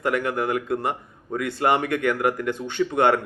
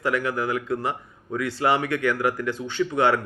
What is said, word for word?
സ്ഥലങ്ങൾ നിലനിൽക്കുന്ന ഒരു ഇസ്ലാമിക കേന്ദ്രത്തിൻ്റെ സൂക്ഷിപ്പുകാരൻ